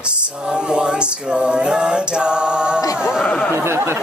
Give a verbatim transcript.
Someone's gonna die.